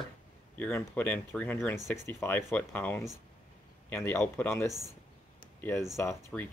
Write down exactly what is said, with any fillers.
you're going to put in three hundred sixty-five foot-pounds, and the output on this is uh, three